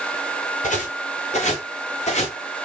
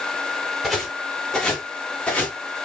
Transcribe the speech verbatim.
(no speech)